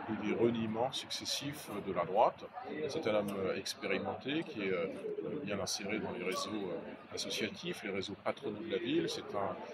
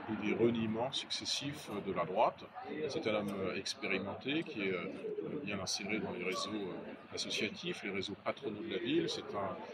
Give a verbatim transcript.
des reniements successifs de la droite. C'est un homme expérimenté qui est bien inséré dans les réseaux associatifs, les réseaux patronaux de la ville. C'est un